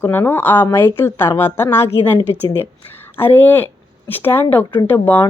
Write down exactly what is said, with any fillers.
కున్నాను ఆ మైకిల్ తర్వాత నాకు ఇది అనిపించింది, అరే స్టాండ్ ఒకటి ఉంటే బాగుంటుంది